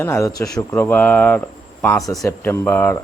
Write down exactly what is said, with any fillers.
আর হচ্ছে শুক্রবার পাঁচ সেপ্টেম্বর